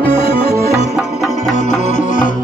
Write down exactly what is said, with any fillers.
(no speech)